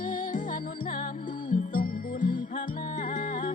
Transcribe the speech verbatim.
อนุนำส่งบุญพลา